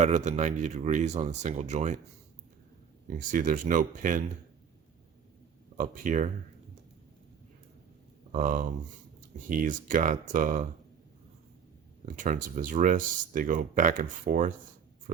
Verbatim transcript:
better than ninety degrees on a single joint. You can see there's no pin up here. Um, he's got, uh, in terms of his wrists, they go back and forth